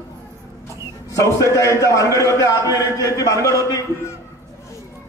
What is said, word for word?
संस्थेच्या यांच्या भानगडी होत्या, आत्मीयांची यांची भानगड होती.